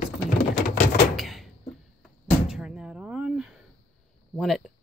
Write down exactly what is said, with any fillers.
It's clean. Okay. Turn that on. Want it